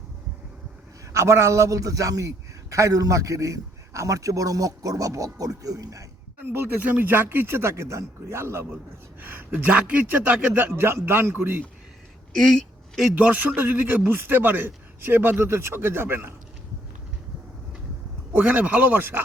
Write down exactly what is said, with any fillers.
আবার আল্লাহ বলতেছে আমি খায়রুল মাকিরিন, আমার চেয়ে বড় মক্কর বা ফক্কর কেউই নাই। বলতেছে আমি যাকে ইচ্ছে তাকে দান করি, আল্লাহ বলতেছে যাকে ইচ্ছে তাকে দান করি। এই এই দর্শনটা যদি কেউ বুঝতে পারে সে ইবাদতের ছকে যাবে না। ওখানে ভালোবাসা,